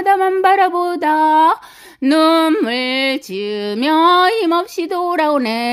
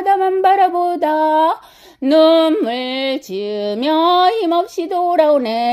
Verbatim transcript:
바다만 바라보다 눈물 지으며 힘없이 돌아오네.